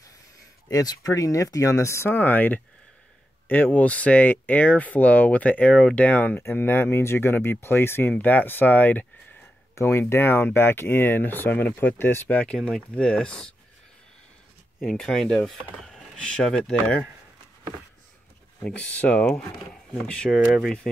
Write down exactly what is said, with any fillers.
it's pretty nifty. On the side, it will say airflow with an arrow down, and that means you're going to be placing that side going down back in. So I'm going to put this back in like this and kind of shove it there like so. Make sure everything